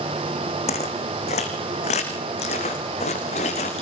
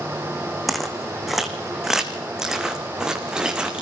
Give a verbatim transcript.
(no speech)